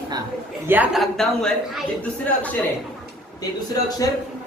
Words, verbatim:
हा, या कागदावर जे दुसरं अक्षर आहे ते दुसरं अक्षर